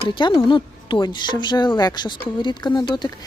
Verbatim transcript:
покриття, але воно тоньше, вже легша сковорідка на дотик.